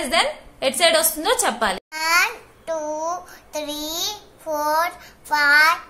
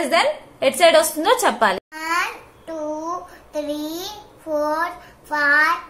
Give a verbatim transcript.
Then at side వస్తుందో చెప్పాలి. One two three four five